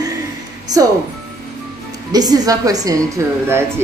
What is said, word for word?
So this is a question too that